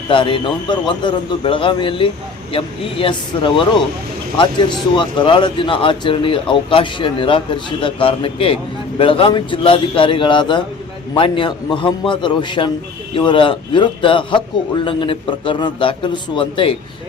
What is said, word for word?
November ಒಂದರಂದು ಬೆಳಗಾವಿಯಲ್ಲಿ M E S ರವರು ಆಚರಿಸುವ ಕರಾಳ ದಿನ ಆಚರಣೆಗೆ ಅವಕಾಶ ನಿರಾಕರಿಸಿದ ಕಾರಣಕ್ಕೆ ಬೆಳಗಾವಿ ಜಿಲ್ಲಾಧಿಕಾರಿಗಳಾದ ಮಾನ್ಯ ಮೊಹಮ್ಮದ್ ರೋಷನ್ ಇವರ ವಿರುದ್ಧ ಹಕ್ಕು ಉಲ್ಲಂಘನೆ ಪ್ರಕರಣ ದಾಖಲಿಸುವಂತೆ